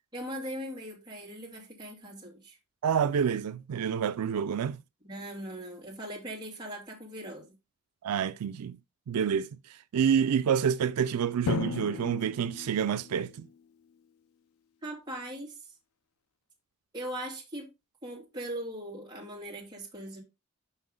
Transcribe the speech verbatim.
Eu mandei um e-mail pra ele, ele vai ficar em casa hoje. Ah, beleza. Ele não vai pro jogo, né? Não, não, não. Eu falei pra ele falar que tá com virose. Ah, entendi. Beleza. E, e qual a sua expectativa pro jogo de hoje? Vamos ver quem que chega mais perto. Rapaz, eu acho que com, pelo a maneira que as coisas